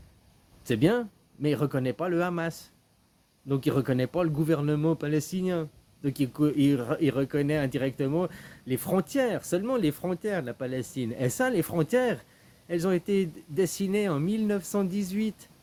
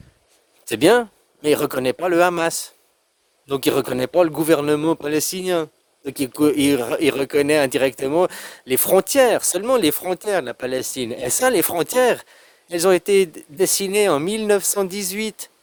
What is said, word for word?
C'est bien, mais il ne reconnaît pas le Hamas. Donc il ne reconnaît pas le gouvernement palestinien. Donc il, il, il reconnaît indirectement les frontières, seulement les frontières de la Palestine. Et ça, les frontières, elles ont été dessinées en mille neuf cent dix-huit.